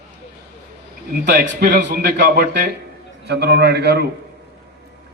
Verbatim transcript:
ఇంత ఎక్స్పీరియన్స్ ఉంది కాబట్టే చంద్రబాబు నాయుడు గారు